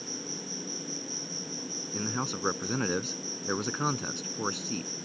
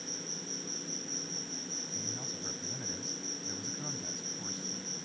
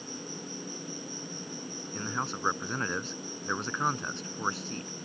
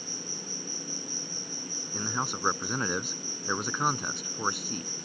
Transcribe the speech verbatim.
In the House of Representatives, there was a contest for a seat